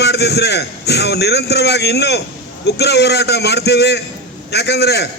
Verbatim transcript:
ಮಾಡದಿದ್ರೆ ನಾವು ನಿರಂತರವಾಗಿ ಇನ್ನೂ ಉಗ್ರ ಹೋರಾಟ ಮಾಡ್ತೀವಿ. ಯಾಕಂದ್ರೆ